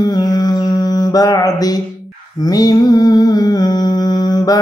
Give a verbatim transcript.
بعد من